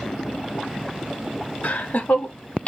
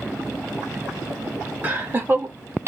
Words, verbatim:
No.